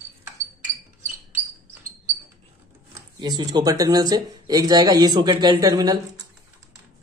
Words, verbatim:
ये switch copper terminal से एक जाएगा, ये सॉकेट का एल टर्मिनल,